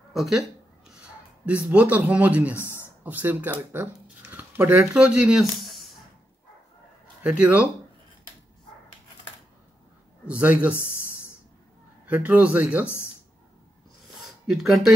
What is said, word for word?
Okay, these both are homogeneous of same character, but heterogeneous, heterozygous, heterozygous, it contains